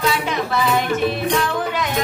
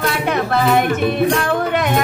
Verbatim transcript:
पाठपायची बाऊराया